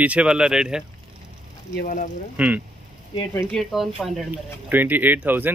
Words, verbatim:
पीछे वाला रेड है, ये वाला पूरा हम्म ये twenty eight thousand five hundred में रहेगा। Twenty eight thousand